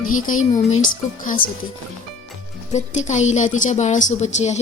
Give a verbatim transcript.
हे काही मोमेंट्स खूप खास होते. प्रत्येक आईला तिच्या बाळासोबतचे असे